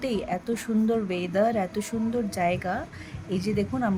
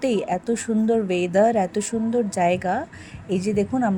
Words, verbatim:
সত্যি এত সুন্দর ওয়েদার, এত সুন্দর জায়গা। এই যে দেখুন